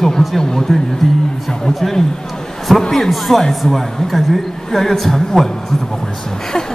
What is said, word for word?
我不见我对你的第一印象，我觉得你除了变帅之外，你感觉越来越沉稳，是怎么回事？